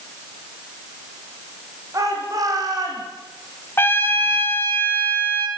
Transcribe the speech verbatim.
(no speech)